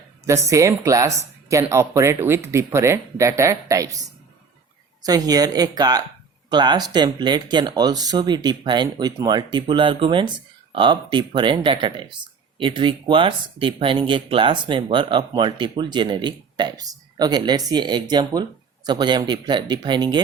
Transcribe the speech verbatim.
the same class can operate with different data types. So here a class template can also be defined with multiple arguments of different data types. It requires defining a class member of multiple generic types. Okay, let's see an example. Suppose I am defining a